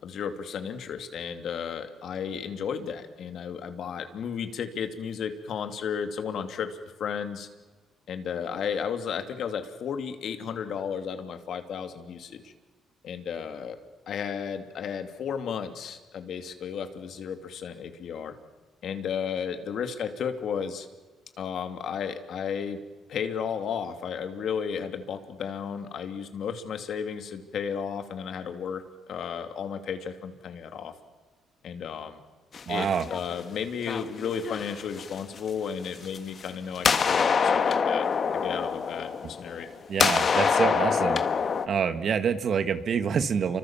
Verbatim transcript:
of zero percent interest, and uh, I enjoyed that. And I, I bought movie tickets, music, concerts. I went on trips with friends, and uh, I, I was I think I was at forty eight hundred dollars out of my five thousand usage, and uh, I had I had four months uh, basically left with a zero percent A P R, and uh, the risk I took was um, I I paid it all off. I, I really had to buckle down. I used most of my savings to pay it off, and then I had to work. Uh, all my paycheck went to paying that off, and um, wow. it uh, made me really financially responsible, and it made me kind of know I could do something like that to get out of a bad scenario. Yeah, that's so awesome. Um, yeah, that's like a big lesson to learn.